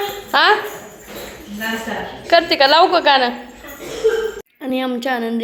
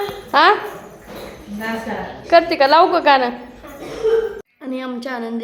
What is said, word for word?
हा करते का? लावू का गाणं? आणि आमच्या आनंदी